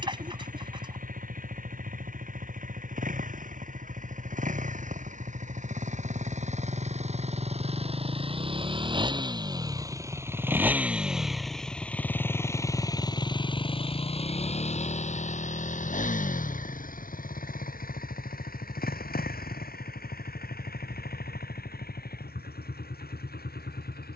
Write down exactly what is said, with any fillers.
(no speech)